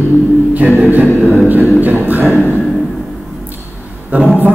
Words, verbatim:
qu'elle qu'elle qu'elle qu'elle entraîne. D'abord, on va